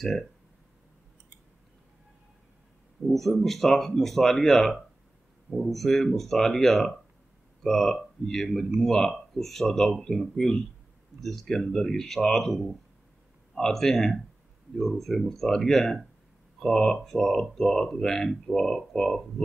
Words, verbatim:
हरूफ मुस्तालिया हरूफ मुस्तालिया का ये मजमुआ खुस्सदाउतनकुल जिसके अंदर ये सात हरूफ आते हैं जो हरूफ मुस्तालिया हैं, क़ाफ़, साद, दाद, गैन, त्वा, क़ाफ़,